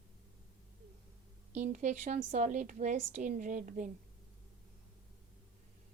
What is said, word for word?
Infection solid waste in red bin.